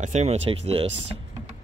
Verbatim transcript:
I think I'm gonna take this